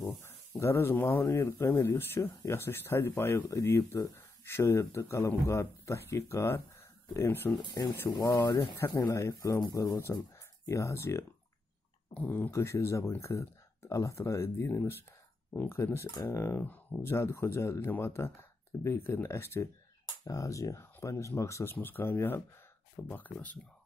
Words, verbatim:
गरज महानवीर कामिल यह थद पायुक अदीब तो शायर तो कलमकार तहकीकार तो अम सुन थकन लायक काम कर्म यह जबान खत अल्लाह ताला दीन अमिस करनस ज़्यादा खुद ज़्यादा इल्म अता तो बे कर पन्निस मकसदस मज कामयाब तो बाकी वसलाम।